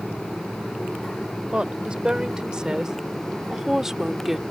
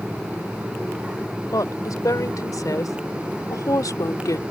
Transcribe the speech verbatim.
But, as Barrington says, a horse won't give